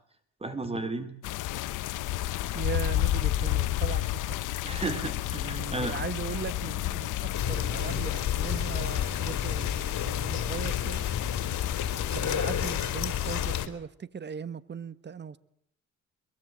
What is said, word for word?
واحنا صغيرين. يا نادي الجمهور طبعا. انا عايز اقول لك من اكثر الالعاب اللي بحبها صغير كده، الالعاب اللي كانت كده، بفتكر ايام ما كنت انا